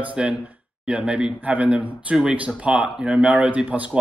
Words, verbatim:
then yeah, maybe having them two weeks apart, you know, Mauro Di Pasquale